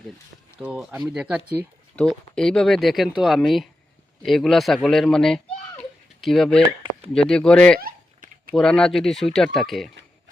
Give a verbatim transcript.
তো আমি দেখাচ্ছি। তো এইভাবে দেখেন তো আমি এইগুলা ছাগলের মানে কিভাবে যদি ঘরে পুরানা যদি সুইটার থাকে